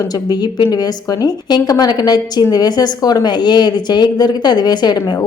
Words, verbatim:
కొంచెం బియ్య పిండి వేసుకొని ఇంకా మనకి నచ్చింది వేసేసుకోవడమే. ఏది చేయకి దొరికితే అది వేసేయడమే.